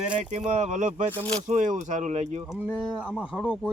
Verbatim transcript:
વેરાયટીમાં વલ્લભભાઈ તમને શું એવું સારું લાગ્યું? અમને આમાં હળો કોઈ